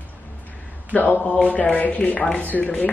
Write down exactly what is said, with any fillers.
the alcohol directly onto the wing.